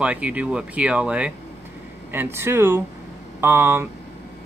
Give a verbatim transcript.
like you do with P L A. And two, um,